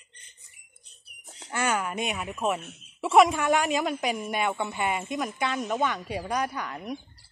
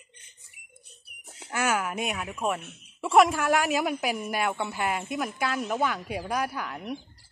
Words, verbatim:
อ่านี่ค่ะทุกคนทุกคนคะแล้วอันนี้มันเป็นแนวกำแพงที่มันกั้นระหว่างเขตพระราชฐาน